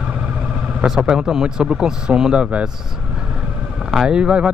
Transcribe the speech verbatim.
O pessoal pergunta muito sobre o consumo da Versys. Aí vai variar